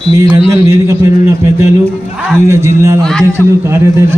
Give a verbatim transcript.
మీరందరూ వేదిక పైన ఉన్న పెద్దలు, వివిధ జిల్లాల అధ్యక్షులు, కార్యదర్శి